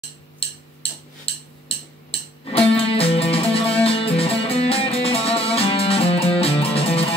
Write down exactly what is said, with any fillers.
(no speech)